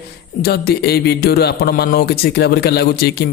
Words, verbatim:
जदि ए वीडियो आपण मानक किसी शिखला परिका लगुच कि